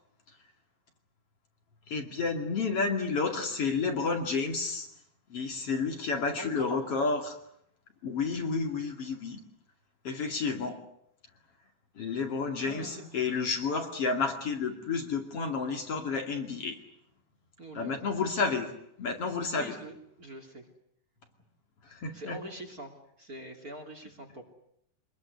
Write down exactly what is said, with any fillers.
Eh bien, ni l'un ni l'autre, c'est LeBron James. Et c'est lui qui a battu le D'accord. record. Oui, oui, oui, oui, oui. Effectivement. LeBron James Hmm. est le joueur qui a marqué le plus de points dans l'histoire de la N B Oh A. Bah, là là. maintenant, vous le savez. Maintenant, vous le Oui, savez. je, je le sais. C'est enrichissant. C'est c'est enrichissant pour